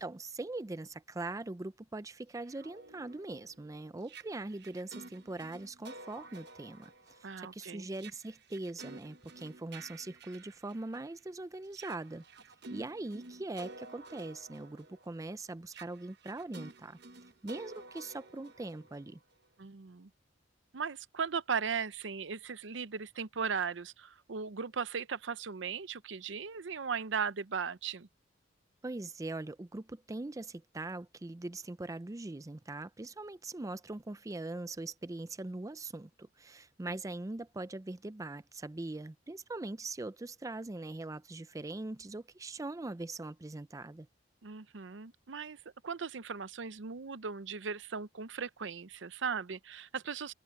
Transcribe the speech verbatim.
Então, sem liderança clara, o grupo pode ficar desorientado mesmo, né? Ou criar lideranças temporárias conforme o tema. Só Ah, que isso ok. gera incerteza, né? Porque a informação circula de forma mais desorganizada. E aí que é que acontece, né? O grupo começa a buscar alguém para orientar, mesmo que só por um tempo ali. Hum. Mas quando aparecem esses líderes temporários, o grupo aceita facilmente o que dizem ou ainda há debate? Pois é, olha, o grupo tende a aceitar o que líderes temporários dizem, tá? Principalmente se mostram confiança ou experiência no assunto. Mas ainda pode haver debate, sabia? Principalmente se outros trazem, né, relatos diferentes ou questionam a versão apresentada. Uhum. Mas quando as informações mudam de versão com frequência, sabe? As pessoas